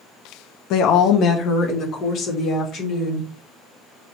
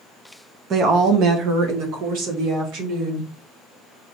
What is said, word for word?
They all met her in the course of the afternoon.